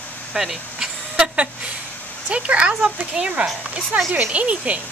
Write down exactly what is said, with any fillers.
Funny. Take your eyes off the camera. It's not doing anything.